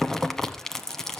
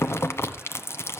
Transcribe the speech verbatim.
(no speech)